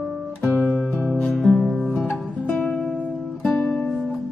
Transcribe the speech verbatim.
(no speech)